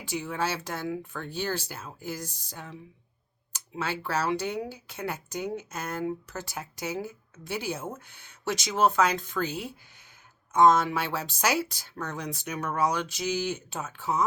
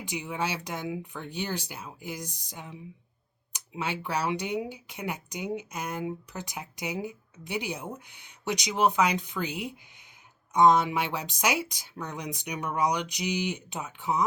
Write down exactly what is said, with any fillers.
do, and I have done for years now, is um, my grounding, connecting, and protecting video, which you will find free on my website, merlins numerology dot com.